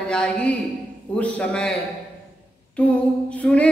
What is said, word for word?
जाएगी उस समय तू सुने